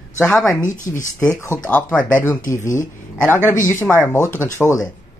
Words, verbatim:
So I have my Me T V stick hooked up to my bedroom T V, and I'm going to be using my remote to control it.